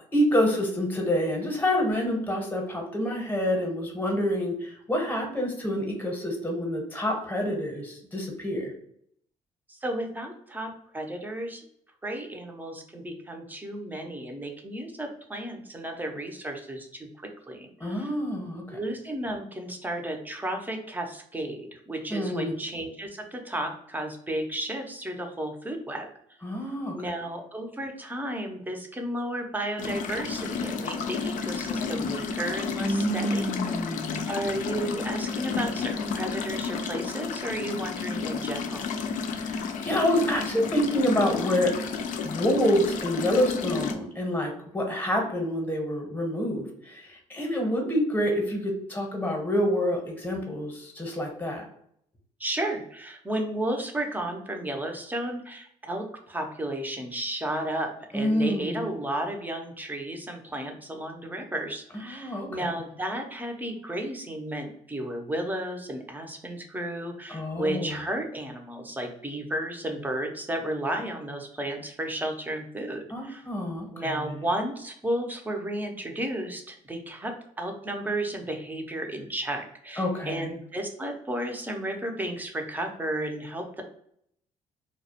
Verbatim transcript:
ecosystem today and just had random thoughts that popped in my head and was wondering what happens to an ecosystem when the top predators disappear. So, without top predators, prey animals can become too many and they can use up plants and other resources too quickly. Oh, okay. Losing them can start a trophic cascade, which is when Mm. changes at the top cause big shifts through the whole food web. Oh, okay. Now, over time, this can lower biodiversity and make the ecosystem weaker and less steady. Are you asking about certain predators or places, or are you wondering in general? Yeah, I was actually thinking about where wolves in Yellowstone and like what happened when they were removed. And it would be great if you could talk about real world examples just like that. Sure. When wolves were gone from Yellowstone, elk populations shot up and they ate a Mm. lot of young trees and plants along the rivers. Oh, okay. Now, that heavy grazing meant fewer willows and aspens grew, which Oh, hurt animals like beavers and birds that rely on those plants for shelter and food. oh, Now, okay. once wolves were reintroduced, they kept elk numbers and behavior in check. Okay. And this let forests and riverbanks recover and help